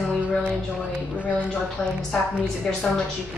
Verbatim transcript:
We really enjoy, we really enjoy playing this type of music. There's so much you can